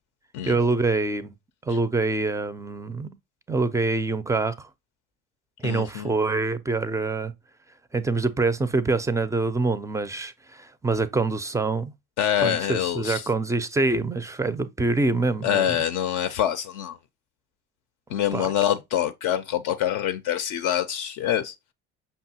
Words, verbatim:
Eu Hum, aluguei, aluguei, hum, aluguei aí um carro e não uhum, foi a pior, eh, em termos de preço, não foi a pior cena do, do mundo, mas, mas a condução, pá, não é, sei se já eles. conduziste aí, mas é do piorio mesmo. É, É, não é fácil, não. Mesmo pá, andar de autocarro, autocarro intercidades, esquece.